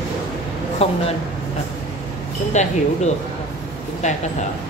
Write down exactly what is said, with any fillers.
không nên. Chúng ta hiểu được chúng ta có thể